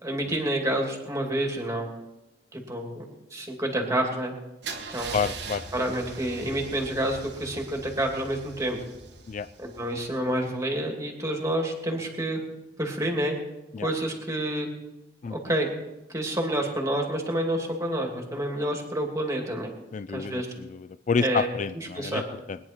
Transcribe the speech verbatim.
emitir, né, gases por uma vez e não, tipo, cinquenta carros, né? Então, Claro, claro. claramente que emite menos gases do que cinquenta carros ao mesmo tempo. Yeah, Então isso é uma mais-valia e todos nós temos que preferir, né, yeah. coisas que, Uhum, ok, que são melhores para nós, mas também não são para nós, mas também melhores para o planeta, né? sem Que às dúvida, vezes sem dúvida. Pôr isso à é frente, não é? Era indispensável. importante.